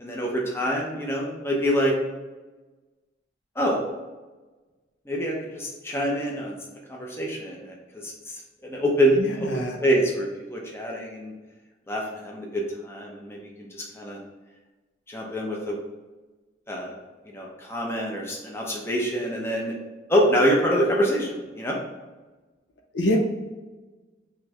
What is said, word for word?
And then over time, you know, might be like, "Oh, maybe I could just chime in on s a conversation," and 'cause it's an open open Yeah. space where people are chatting and laughing and having a good time, and maybe you can just kinda jump in with a, uh, you know, comment or s an observation, and then, "Oh, now you're part of the conversation," you know? Yeah.